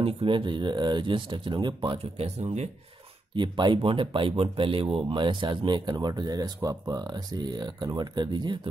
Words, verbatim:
Equivalent resonance structure होंगे पांचों। कैसे होंगे? ये पाई बॉन्ड है, पाई बॉन्ड पहले वो माइनस चार्ज में कन्वर्ट हो जाएगा, इसको आप ऐसे कन्वर्ट कर दीजिए तो